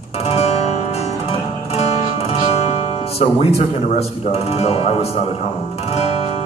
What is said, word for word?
So we took in a rescue dog even though I was not at home.